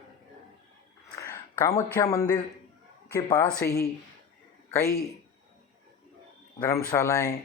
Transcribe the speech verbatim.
कामाख्या मंदिर के पास ही कई धर्मशालाएं